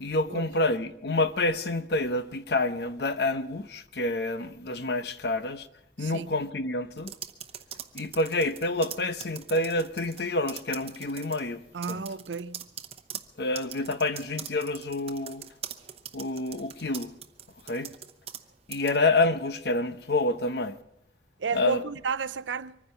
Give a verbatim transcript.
e eu comprei uma peça inteira de picanha da Angus, que é das mais caras, no Sim. continente, e paguei pela peça inteira trinta euros, que era um quilo e meio. Ah, ok. Uh, devia estar para aí nos vinte euros o, o, o quilo, ok? E era Angus, que era muito boa também. É de boa uh, qualidade essa carne?